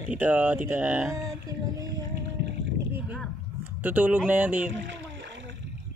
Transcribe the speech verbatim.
Tito, tita. Tutulog na yan dito.